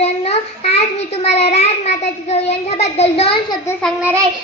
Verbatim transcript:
आज मी तुम्हाला राजमाता जिजाऊ यांच्याबद्दल दोन शब्द सांगणार आहे.